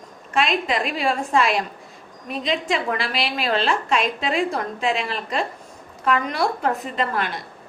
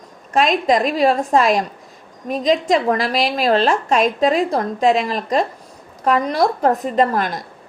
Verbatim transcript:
കൈത്തറി വ്യവസായം. മികച്ച ഗുണമേന്മയുള്ള കൈത്തറി തുണിത്തരങ്ങൾക്ക് കണ്ണൂർ പ്രസിദ്ധമാണ്.